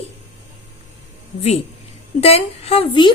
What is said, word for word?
V. Then हा V